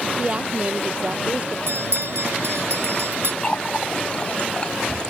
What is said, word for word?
He activated exactly